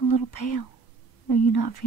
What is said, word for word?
a little pale. Are you not feeling